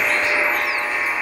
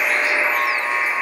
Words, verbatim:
(no speech)